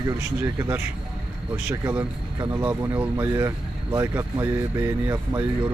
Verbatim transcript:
Görüşünceye kadar hoşça kalın. Kanala abone olmayı, like atmayı, beğeni yapmayı, yorum